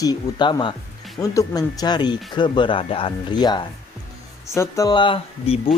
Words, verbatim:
misi utama untuk mencari keberadaan Ryan. Setelah dibunuh